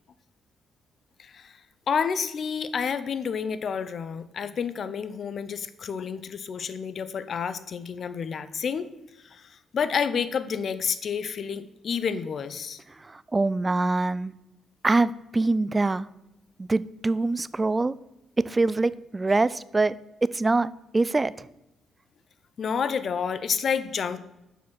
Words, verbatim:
Honestly, I have been doing it all wrong. I've been coming home and just scrolling through social media for hours thinking I'm relaxing, but I wake up the next day feeling even worse. Oh man, I've been there. The doom scroll. It feels like rest, but it's not, is it? Not at all. It's like junk